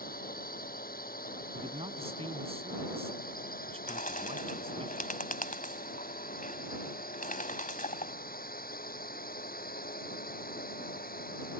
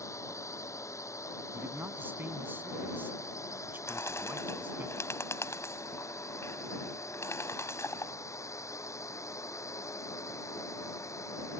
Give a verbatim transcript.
He did not disdain his service, which caused his wife to be pleasant.